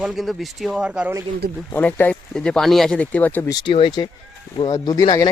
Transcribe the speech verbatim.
এখন কিন্তু বৃষ্টি হওয়ার কারণে কিন্তু অনেকটাই যে পানি আছে দেখতে পাচ্ছ, বৃষ্টি হয়েছে দুদিন আগে না